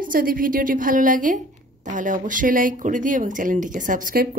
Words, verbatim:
যদি ভিডিওটি ভালো লাগে তাহলে অবশ্যই লাইক করে দিও এবং চ্যানেলটিকে সাবস্ক্রাইব